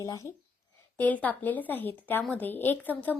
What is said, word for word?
आहे. तेल तापलेलंच आहे. त्यामध्ये एक चमचा